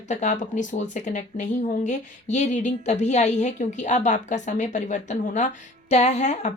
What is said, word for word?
तक आप अपनी सोल से कनेक्ट नहीं होंगे। ये रीडिंग तभी आई है क्योंकि अब आपका समय परिवर्तन होना तय है।